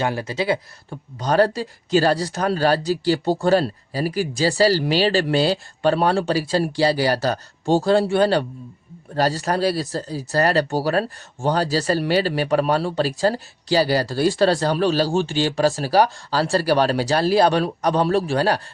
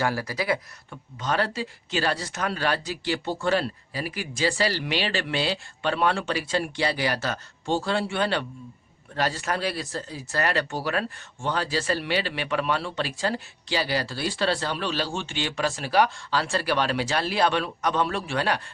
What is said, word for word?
जान लेते हैं, ठीक है। तो भारत के राजस्थान राज्य के पोखरण यानी कि जैसलमेर में परमाणु परीक्षण किया गया था। पोखरण जो है ना, राजस्थान का एक शहर है पोखरण, वहाँ जैसलमेर में परमाणु परीक्षण किया गया था। तो इस तरह से हम लोग लघु उत्तरीय प्रश्न का आंसर के बारे में जान लिए। अब अब हम लोग जो है ना